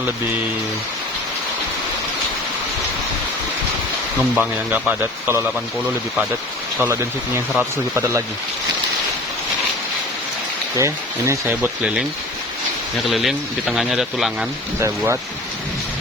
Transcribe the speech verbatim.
lebih ngembang ya, nggak padat. Kalau delapan puluh lebih padat, kalau density yang seratus lebih padat lagi. Oke, ini saya buat keliling. Ya keliling, di tengahnya ada tulangan, saya buat.